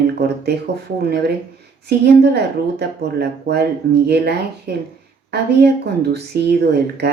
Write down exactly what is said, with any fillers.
el cortejo fúnebre, siguiendo la ruta por la cual Miguel Ángel había conducido el carro